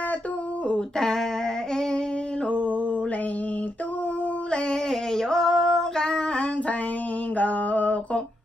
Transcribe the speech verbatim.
tu te lu le tu le yo gan thành go